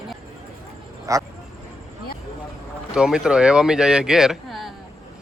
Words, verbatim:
તો મિત્રો હવે અમે જઈએ ઘેર.